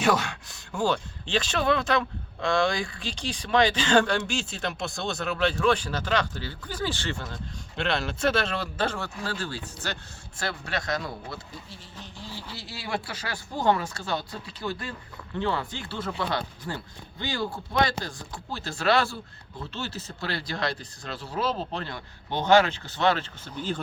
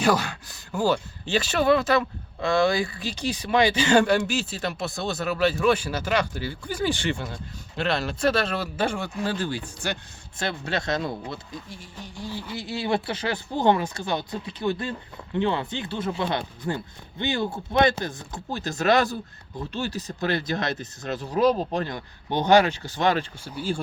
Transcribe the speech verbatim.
Вот. Якщо ви там е, якісь маєте амбіції там по селу заробляти гроші на тракторі, візьміть Шифена. Реально, це навіть, навіть не дивіться. Це, це бляха, ну, от, і, і, і, і, і от те, що я з Плугом розказав, це такий один нюанс. Їх дуже багато з ним. Ви його купуєте, купуйте зразу, готуйтеся, перевдягайтеся зразу в робу, поняли? Болгарочку, сварочку собі і